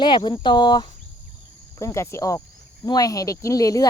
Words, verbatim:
แล่เพิ่นต่อเพิ่นก็สิออกหน่วยให้ได้กินเรื่อยๆ